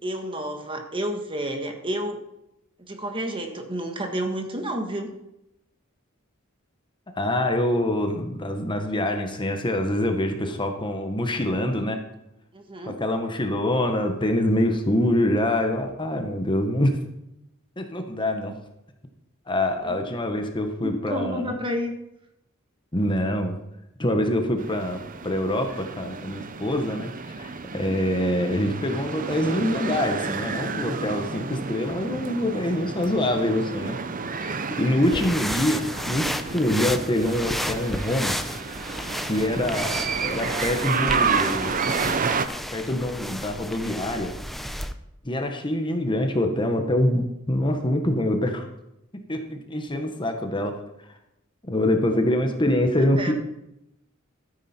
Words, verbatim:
Eu nova, eu velha, eu de qualquer jeito, nunca deu muito não, viu? Ah, eu nas, nas viagens, assim, assim, às vezes eu vejo o pessoal com, mochilando, né? Com Uhum. aquela mochilona, tênis meio sujo já. Eu, ai, meu Deus, não, não dá, não. A, a última vez que eu fui Como dá para. pra ir? Não. A última vez que eu fui para para Europa com a, com a minha esposa, né? É, a gente pegou uns hotéis muito legais, assim, né? Não um hotel cinco estrelas, mas uns hotéis razoáveis, assim, né? E no último dia, no último dia, ela pegou um hotel em Roma que era, era perto do, perto do, da rodoviária. E era cheio de imigrante o hotel, um hotel, nossa, muito ruim o hotel. Eu fiquei enchendo o saco dela. Eu falei, pô, você queria uma experiência, eu não quis. Até.